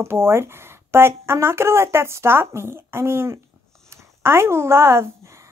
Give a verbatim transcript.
board, but I'm not going to let that stop me. I mean, I love